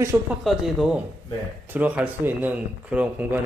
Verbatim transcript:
소파까지도 네. 들어갈 수 있는 그런 공간이